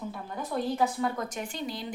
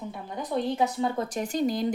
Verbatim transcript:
తీసుకుంటాం కదా. సో ఈ కస్టమర్కి వచ్చేసి నేను